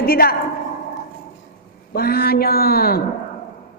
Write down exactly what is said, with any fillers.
Tidak banyak.